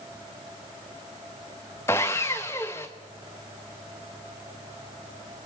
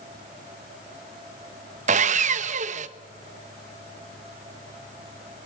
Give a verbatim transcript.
(no speech)